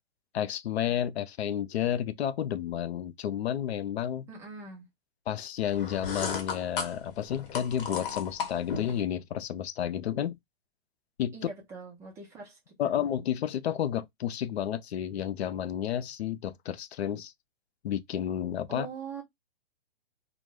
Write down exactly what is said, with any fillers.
X-Men, Avenger gitu aku demen, cuman memang Mhm. pas yang zamannya apa sih, kan dia buat semesta gitu ya, universe semesta gitu kan, itu Iya betul, multiverse gitu. heeh, multiverse itu aku agak pusing banget sih, yang zamannya si Doctor Strange bikin apa Oh.